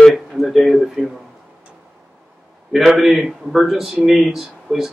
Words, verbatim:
and the day of the funeral. If you have any emergency needs, please